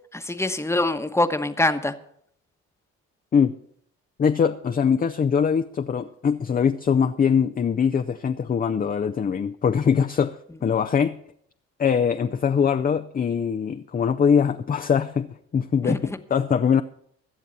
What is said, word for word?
Así que sin duda un, un juego que me encanta. Mm. De hecho, o sea, en mi caso yo lo he visto, pero se lo he visto más bien en vídeos de gente jugando al Elden Ring, porque en mi caso me lo bajé, eh, empecé a jugarlo y como no podía pasar de la primera